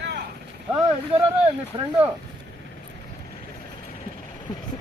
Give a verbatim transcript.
ఇదిగోరా నీ ఫ్రెండ్